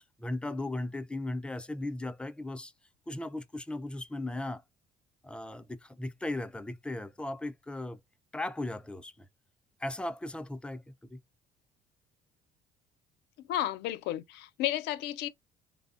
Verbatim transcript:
घंटा, दो घंटे, तीन घंटे ऐसे बीत जाता है कि बस कुछ ना कुछ, कुछ ना कुछ उसमें नया अ, दिख दिखता ही रहता है दिखता ही रहता है। तो आप एक ट्रैप हो जाते हो उसमें। ऐसा आपके साथ होता है क्या कभी? हाँ, बिल्कुल। मेरे साथ ये चीज़